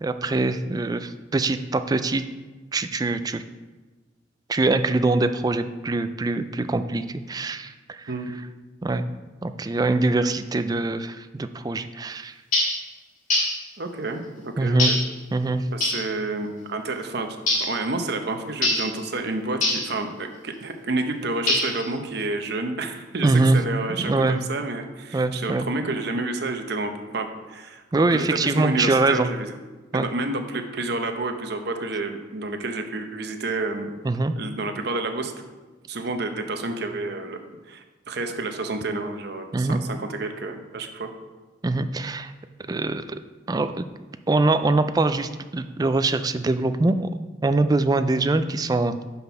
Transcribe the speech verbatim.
Et après, euh, petit à petit, tu, tu, tu, tu inclus dans des projets plus, plus, plus compliqués. Hmm. Ouais. Donc, il y a une diversité de, de projets. Ok, ok, ok. Mhm, Bah, mhm. c'est intéressant. Enfin, honnêtement, c'est la première fois que je- j'entends ça. Une boîte qui, enfin, euh, qui- une équipe de recherche et développement qui est jeune. Je sais que ça a l'air euh, Mhm. choquant Ouais, comme ça, mais ouais, je te ouais. promets que j'ai jamais vu ça. J'étais dans, enfin, Oui, oui, dans l'établissement effectivement, tu as universitaire, j'ai raison. vu ça. Et Ouais. dans- même dans pl- plusieurs labos et plusieurs boîtes que j'ai, dans lesquelles j'ai pu visiter, euh, Mhm. dans la plupart des labos, c'était souvent des, des personnes qui avaient euh, le- presque la soixantaine, hein, genre cin- Mhm. cinquante et quelques euh, à chaque fois. Mhm. Euh, alors, on a, on n'a pas juste le recherche et développement, on a besoin des jeunes qui sont